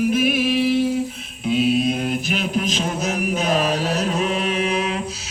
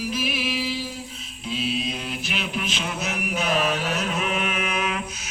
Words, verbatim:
జపు సుగంధాలలో